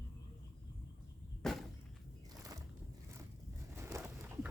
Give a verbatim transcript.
(no speech)